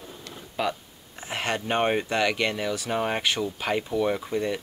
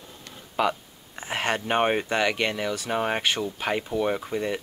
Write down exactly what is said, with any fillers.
but had no, that again, there was no actual paperwork with it